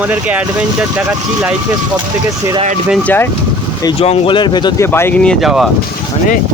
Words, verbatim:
আমাদেরকে অ্যাডভেঞ্চার দেখাচ্ছি, লাইফের সব থেকে সেরা অ্যাডভেঞ্চার এই জঙ্গলের ভেতর দিয়ে বাইক নিয়ে যাওয়া। মানে